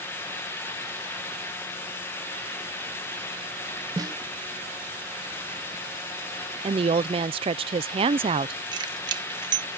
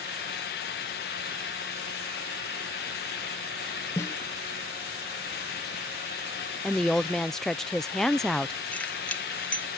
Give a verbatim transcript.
And the old man stretched his hands out.